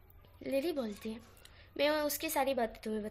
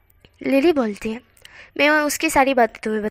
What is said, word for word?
Lily बोलती है। मैं उसकी सारी बातें तुम्हें